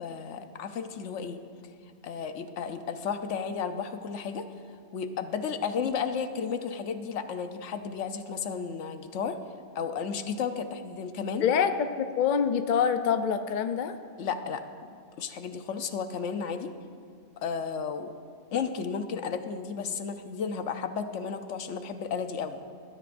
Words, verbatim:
فعارفه انت اللي هو ايه، آه يبقى يبقى الفرح بتاعي عادي على البحر وكل حاجه، ويبقى بدل الاغاني بقى اللي هي الكلمات والحاجات دي، لا انا اجيب حد بيعزف مثلا جيتار، او مش جيتار كان تحديدا، كمان. لا، ساكسفون، جيتار، طبلة، الكلام ده. لا لا، مش الحاجات دي خالص، هو كمان عادي. آه ممكن ممكن آلات من دي، بس انا تحديدا هبقى حابه الكمان اكتر عشان انا بحب الآلة دي قوي.